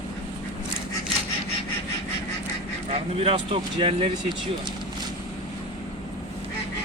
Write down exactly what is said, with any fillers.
Karnı biraz tok, ciğerleri seçiyor.